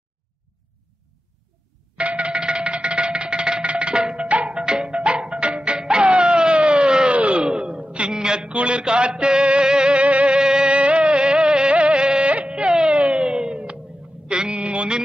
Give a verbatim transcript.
குளிர் காற்றே எங்கு